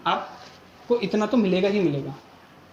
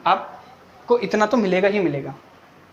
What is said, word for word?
आपको इतना तो मिलेगा ही मिलेगा।